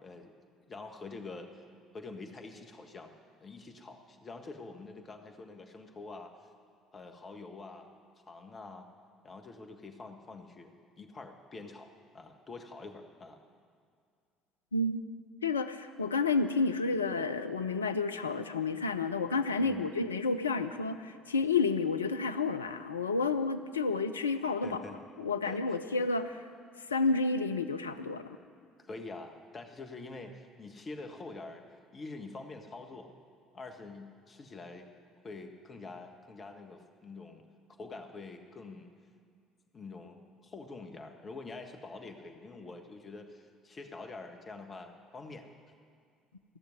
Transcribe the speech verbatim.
呃，然后和这个和这个梅菜一起炒香，一起炒。然后这时候我们的刚才说那个生抽啊，呃，蚝油啊，糖啊，然后这时候就可以放放进去一块儿煸炒啊，多炒一会儿啊。嗯，这个我刚才你听你说这个，我明白就是炒炒梅菜嘛。那我刚才那个，我觉得你那肉片儿，你说切一厘米，我觉得太厚了吧？我我我，就我吃一块儿我都饱了。我感觉我切个三分之一厘米就差不多了。可以啊，但是就是因为你切的厚点儿，一是你方便操作，二是你吃起来会更加更加那个那种口感会更那种厚重一点儿。如果你爱吃薄的也可以，因为我就觉得切小点儿，这样的话方便。